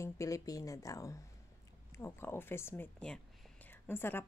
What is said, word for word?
Pilipina daw. O ka-office mate niya. Ang sarap